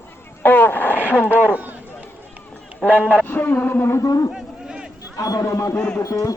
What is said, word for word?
ও সুন্দর ল্যাংমারা সেই হলো মহিদুল আবারও মাঠের বুকে